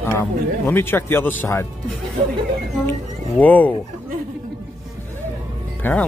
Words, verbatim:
Um, let me check the other side. Whoa. Apparently.